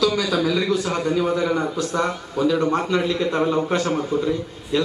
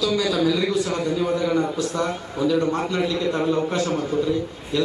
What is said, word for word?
ಮತ್ತೊಮ್ಮೆ ತಮ್ಮೆಲ್ಲರಿಗೂ ಸಹ ಧನ್ಯವಾದಗಳನ್ನ ಅರ್ಪಿಸ್ತಾ ಒಂದೆರಡು ಮಾತನಾಡಲಿಕ್ಕೆ ತಾವೆಲ್ಲ ಅವಕಾಶ ಮಾಡಿಕೊಟ್ರಿ.